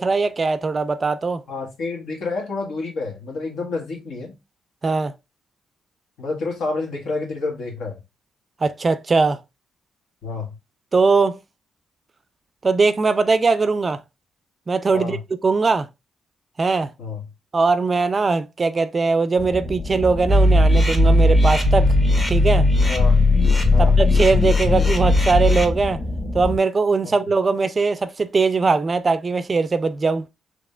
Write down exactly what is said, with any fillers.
रहा है या क्या है, थोड़ा बता तो। हाँ स्पेड दिख रहा है, थोड़ा दूरी पे है, मतलब एकदम नजदीक नहीं है। हाँ। मतलब तेरे को सामने से दिख रहा है कि तेरी तरफ देख रहा है। अच्छा अच्छा। हाँ। तो तो देख, मैं पता है क्या करूंगा। मैं थोड़ी देर हाँ। रुकूंगा। है। हाँ। और मैं ना, क्या कहते हैं, वो जो मेरे पीछे लोग हैं ना, उन्हें आने दूंगा मेरे पास तक। ठीक है। हाँ। तब हाँ। तक शेर देखेगा कि बहुत सारे लोग हैं। तो अब मेरे को उन सब लोगों में से सबसे तेज भागना है ताकि मैं शेर से बच जाऊं।